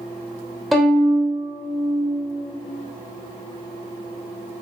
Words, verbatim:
(no speech)